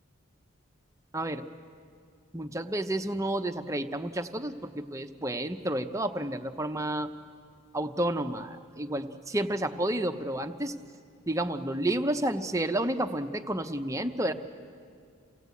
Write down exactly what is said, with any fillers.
A ver, muchas veces uno desacredita muchas cosas porque pues puede dentro de todo aprender de forma autónoma. Igual siempre se ha podido, pero antes, digamos, los libros al ser la única fuente de conocimiento,